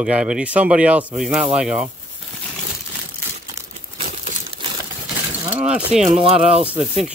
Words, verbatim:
guy, but he's somebody else, but he's not Lego. I'm not seeing a lot else that's interesting.